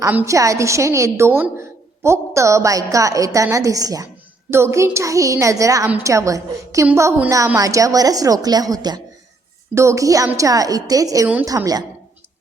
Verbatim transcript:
आमच्या दिशेने दोन पोक्त बायका येताना दिसल्या. दोघींच्याही नजरा आमच्यावर किंबहुना माझ्यावरच रोखल्या होत्या. दोघी आमच्या इथेच येऊन थांबल्या.